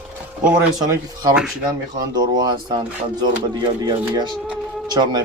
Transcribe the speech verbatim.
اوور انسانی که خراب شدن میخوان دارو هستند ابزار و دیگر دیگر دیگر چهار